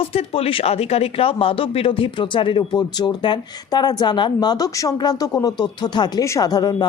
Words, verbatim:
উপস্থিত পুলিশ আধিকারিকরা মাদক বিরোধী প্রচারের উপর জোর দেন। তারা জানান, মাদক সংক্রান্ত কোনো তথ্য থাকলে সাধারণ